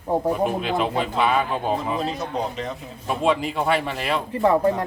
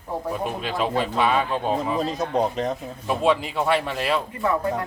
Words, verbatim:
ออกไป พอถูกในเสาไฟฟ้าเขาบอกเนาะวันนี้เขาบอกแล้วใช่ไหมขบวนนี้เขาให้มาแล้วที่เบาไปมา